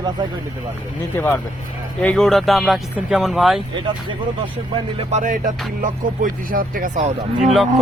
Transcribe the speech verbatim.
বাছাই করে নিতে পারবে নিতে পারবে এই গরুটার দাম রাখছেন কেমন ভাই? এটা যে কোনো দর্শক ভাই নিলে পারে, এটা তিন লক্ষ পঁয়ত্রিশ হাজার টাকা চাওয়া দাম। তিন লক্ষ